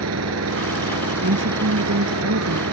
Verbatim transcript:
Once upon a dance present.